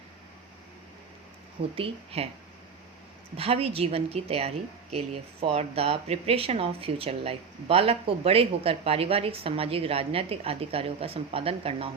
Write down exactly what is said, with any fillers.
होती है। भावी जीवन की तैयारी के लिए for the preparation of future life, बालक को बड़े होकर पारिवारिक, सामाजिक, राजनीतिक अधिकारों का संपादन करना